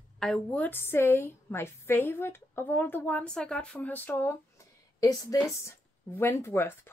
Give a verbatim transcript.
I would say my favorite of all the ones I got from her store is this Wentworth